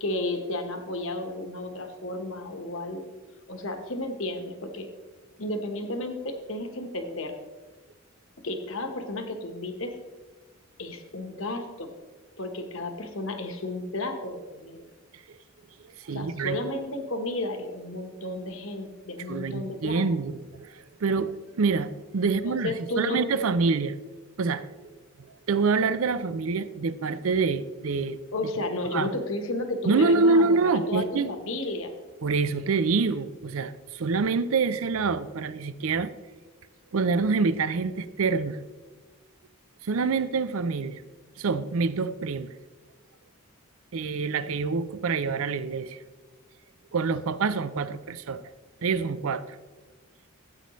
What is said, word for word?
que te han apoyado de una u otra forma o algo. O sea, ¿sí me entiendes? Porque independientemente tienes que entender que cada persona que tú invites es un gasto, porque cada persona es un plato de comida. Sí, o sea, solamente en comida es un montón de gente, yo un lo montón de platos. entiendo. Pero mira, dejémoslo así, Entonces tú solamente no, familia. O sea, te voy a hablar de la familia de parte de, de, o de sea, mi no, yo no te papá. estoy diciendo que tú No, me no, no, no, vengas a no, no, nombrar no. Es toda tu que familia. por eso te digo, o sea, solamente ese lado, para ni siquiera ponernos a invitar gente externa. Solamente en familia. Son mis dos primas, eh, la que yo busco para llevar a la iglesia. Con los papás son cuatro personas. Ellos son cuatro.